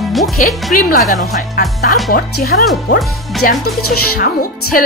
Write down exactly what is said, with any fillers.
মুখে ক্রিম লাগানো হয় আর তারপর চেহারার উপর জ্যান্ত কিছু শামুক ছেড়ে